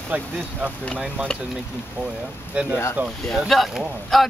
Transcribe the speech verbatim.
Like this after nine months and making pho, yeah? Then yeah. the stone. Yeah. The, oh. uh,